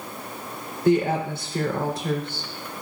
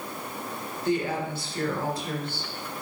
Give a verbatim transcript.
The atmosphere alters.